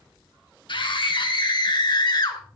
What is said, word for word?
(no speech)